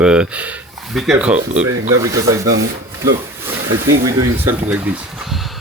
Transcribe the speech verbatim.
Uh, Be careful saying that because I don't look. I think we're doing something like this.